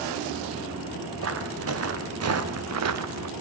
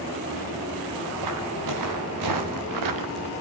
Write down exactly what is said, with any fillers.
(no speech)